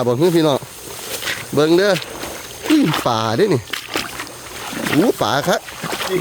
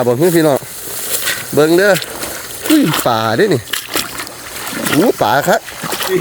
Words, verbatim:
บอกให้พี่น้องเบิ่งเด้ออุ้ยป่าด้วยนี่อู้ป่าครับ